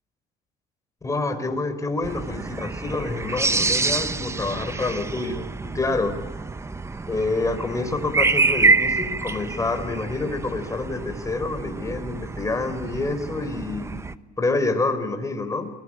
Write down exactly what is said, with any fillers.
¡Wow! ¡Qué buen- qué bueno! Felicitaciones, hermano. Qué ánimo trabajar para lo tuyo. Claro, eh, al comienzo toca siempre difícil comenzar. Me imagino que comenzaron desde cero, leyendo, investigando y eso, y prueba y error, me imagino, ¿no?